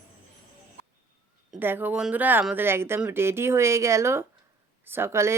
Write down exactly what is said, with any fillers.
দেখো বন্ধুরা, আমাদের একদম রেডি হয়ে গেল সকালে